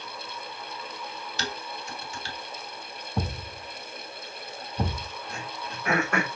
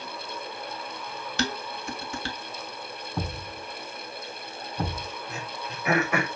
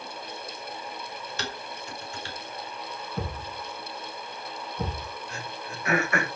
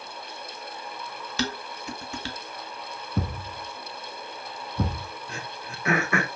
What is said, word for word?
(no speech)